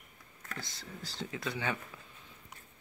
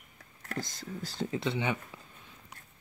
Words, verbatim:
it's, it's, it doesn't have